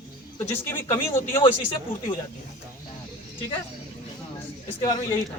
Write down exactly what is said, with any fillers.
तो जिसकी भी कमी होती है वो इसी से पूर्ति हो जाती है। ठीक है, इसके बारे में यही था।